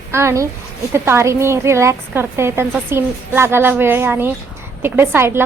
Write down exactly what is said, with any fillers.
आणि इथे तारीनी रिलॅक्स करते, त्यांचा सीन लागायला वेळ आहे आणि तिकडे साईडला